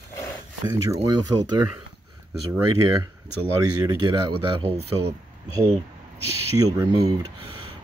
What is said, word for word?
And your oil filter is right here. It's a lot easier to get at with that whole fill hole shield removed.